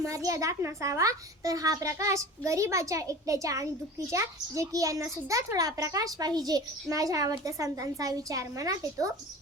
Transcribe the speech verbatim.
मर्यादात नसावा, तर हा प्रकाश गरिबाच्या, एकट्याच्या आणि दुःखीच्या, जे की यांना सुद्धा थोडा प्रकाश पाहिजे, माझ्या आवडत्या संतांचा विचार मनात येतो.